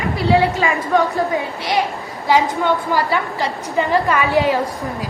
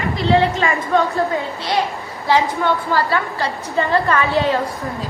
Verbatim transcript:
పిల్లలకి లంచ్ బాక్స్లో పెడితే లంచ్ బాక్స్ మాత్రం ఖచ్చితంగా ఖాళీ అయ్యి వస్తుంది.